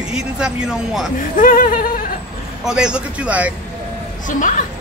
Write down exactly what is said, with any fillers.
You eating something you don't want. Or they look at you like, Shema.